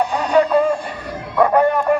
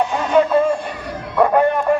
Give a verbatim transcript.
कृपया